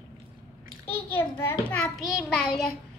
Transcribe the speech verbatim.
İyi ki de tabii böyle.